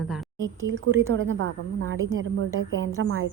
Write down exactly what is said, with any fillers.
നെറ്റിയിൽ കുറി തൊടുന്ന ഭാഗം നാഡീഞരമ്പുകളുടെ കേന്ദ്രമായിട്ട്